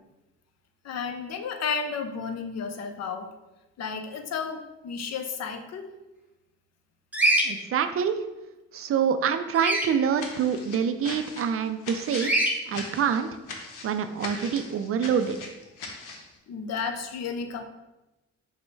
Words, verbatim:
And then you end up burning yourself out. Like it's a vicious cycle. Exactly. So I'm trying to learn to delegate and to say I can't when I'm already overloaded. That's really com-